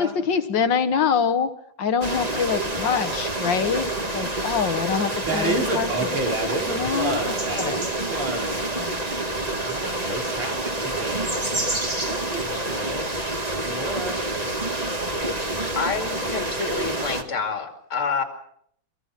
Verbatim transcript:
that's the case, then I know I don't have to like rush, right? Like, oh, I don't have to. That is a, okay. That is a plus. That is a plus. I completely blanked out. Uh,